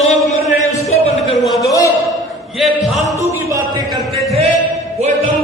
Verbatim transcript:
लोग मर रहे हैं उसको बंद करवा दो। ये फालतू की बातें करते थे वो एकदम